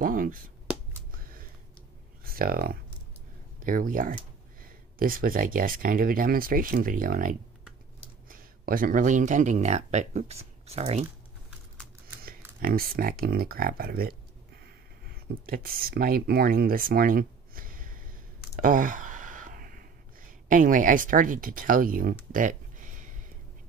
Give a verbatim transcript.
belongs. So, there we are. This was, I guess, kind of a demonstration video, and I wasn't really intending that, but oops, sorry. I'm smacking the crap out of it. That's my morning this morning. Uh, anyway, I started to tell you that